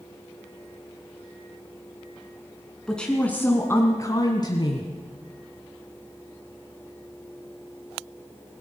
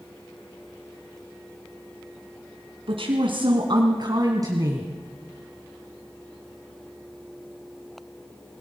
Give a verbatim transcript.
But you are so unkind to me.